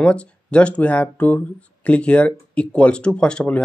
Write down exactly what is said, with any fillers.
much. Just we have to click here equals to. First of all we